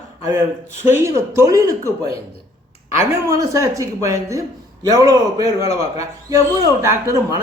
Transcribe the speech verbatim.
அவன் செய்கிற தொழிலுக்கு பயந்து, அவன் மனசாட்சிக்கு பயந்து எவ்வளோ பேர் வேலை பார்க்குறான். எவ்வளோ டாக்டர் மன